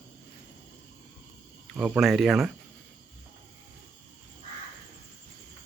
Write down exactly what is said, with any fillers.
Open area ആണ്.